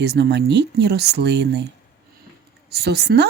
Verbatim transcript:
різноманітні рослини. Сосна